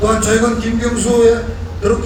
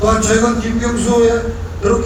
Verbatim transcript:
또한 저희가 김경수의